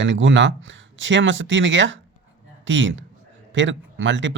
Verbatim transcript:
यानी गुना, छः में से तीन गया तीन, फिर मल्टीप्लाई